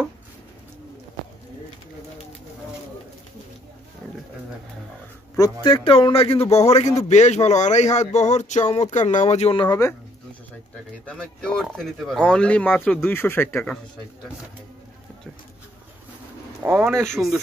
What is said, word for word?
প্রত্যেকটা ওড়না কিন্তু বহরে কিন্তু বেশ ভালো, আড়াই হাত বহর, চমৎকার নামাজি ওড়না হবে। দুইশো ষাট টাকা, এটা আমি কেউ উঠতে নিতে পারবো অনলি মাত্র দুইশো ষাট টাকা। অনেক সুন্দর।